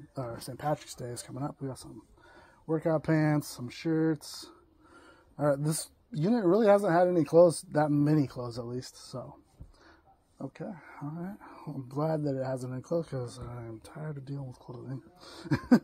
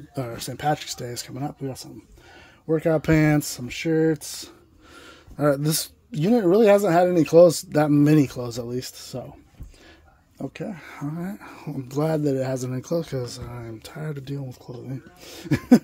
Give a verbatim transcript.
uh, Saint Patrick's Day is coming up. We got some workout pants, some shirts. Uh, this unit really hasn't had any clothes, that many clothes at least, so. Okay, alright. Well, I'm glad that it hasn't been clothes because I'm tired of dealing with clothing.